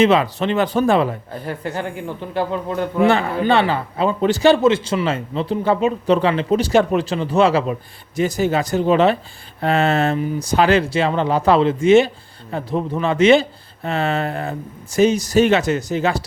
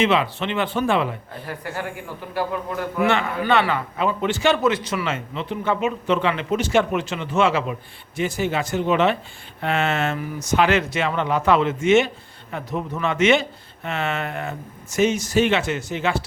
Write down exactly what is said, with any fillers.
শনিবার শনিবার সন্ধ্যাবেলায়। আচ্ছা, সেখানে কি নতুন কাপড় পরে? না না না, এখন পরিষ্কার পরিচ্ছন্ন নয়, নতুন কাপড় দরকার নেই, পরিষ্কার পরিচ্ছন্ন ধোয়া কাপড়, যে সেই গাছের গোড়ায় সারের যে আমরা লাতা বলে দিয়ে ধূপ ধুনা দিয়ে সেই সেই গাছে সেই গাছটা